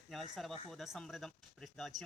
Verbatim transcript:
ഞാൻ സർവഭൂത സമൃദ്ധം, കൃഷ്ണാജ്യം